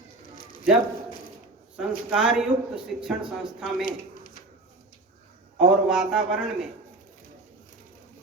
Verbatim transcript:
जब संस्कार युक्त शिक्षण संस्था में और वातावरण में